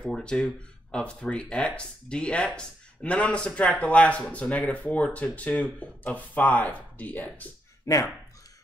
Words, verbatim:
four to two of three x dx. And then I'm going to subtract the last one, so negative four to two of five dx. Now,